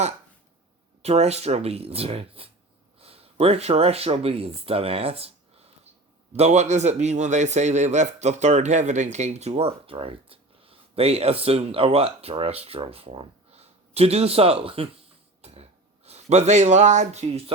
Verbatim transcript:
terrestrial beings, right? We're terrestrial beings, dumbass. Though what does it mean when they say they left the third heaven and came to earth, right? They assumed a what? Terrestrial form. To do so. But they lied to you.